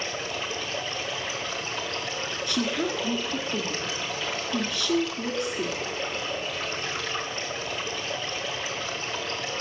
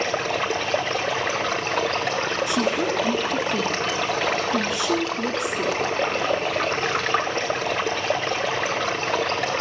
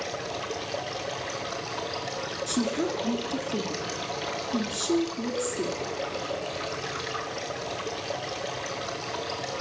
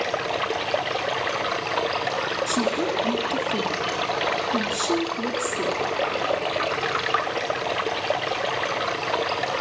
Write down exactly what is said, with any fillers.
She had walked a field, and she would see.